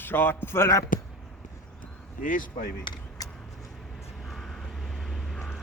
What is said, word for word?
Shot Philip. Yes, baby.